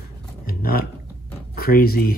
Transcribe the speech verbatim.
and not crazy